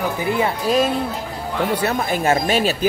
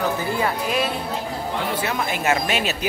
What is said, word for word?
Lotería en, ¿cómo se llama? En Armenia.